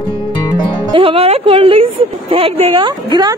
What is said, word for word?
हमारा cold drinks फेंक देगा, गिरा